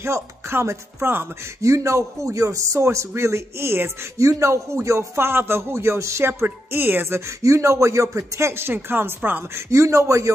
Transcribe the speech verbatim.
help cometh from. You know who your source really is. You know who your father, who your shepherd is. You know where your protection comes from. You know where your